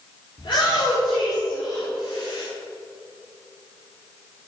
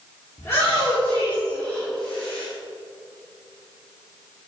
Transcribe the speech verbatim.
Oh, jeez.